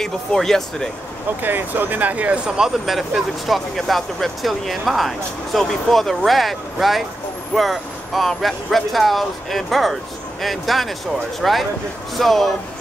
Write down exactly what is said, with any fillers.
before yesterday. Okay, so then I hear some other metaphysics talking about the reptilian mind. So before the rat, right, were um, re reptiles and birds and dinosaurs, right? So